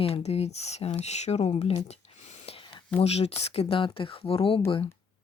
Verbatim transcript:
Ні, дивіться, що роблять. Можуть скидати хвороби